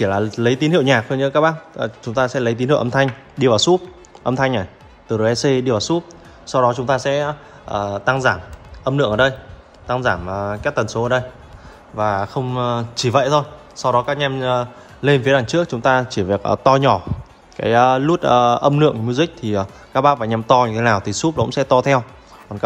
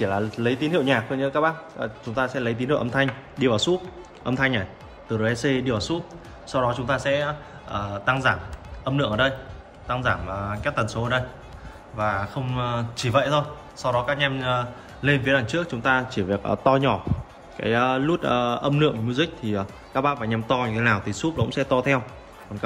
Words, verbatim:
chỉ là lấy tín hiệu nhạc thôi nhé các bác. À, chúng ta sẽ lấy tín hiệu âm thanh đi vào sub, âm thanh này từ rờ xê đi vào sub. Sau đó chúng ta sẽ uh, tăng giảm âm lượng ở đây, tăng giảm uh, các tần số ở đây, và không uh, chỉ vậy thôi. Sau đó các anh em uh, lên phía đằng trước chúng ta chỉ việc uh, to nhỏ cái uh, nút uh, âm lượng music thì uh, các bác và anh em to như thế nào thì sub nó cũng sẽ to theo.